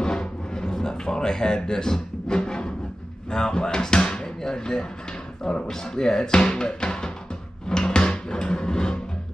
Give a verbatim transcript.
I thought I had this out last time. Maybe I did. I thought it was, yeah, it's split.